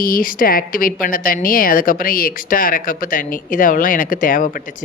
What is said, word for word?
ஈஸ்ட்டை activate பண்ண தண்ணி, அதுக்கப்புறம் எக்ஸ்ட்ரா அரை கப்பு தண்ணி, இது அவ்வளோ எனக்கு தேவைப்பட்டுச்சு.